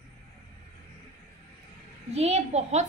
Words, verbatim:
ये बहुत